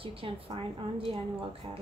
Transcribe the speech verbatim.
you can find on the annual catalog.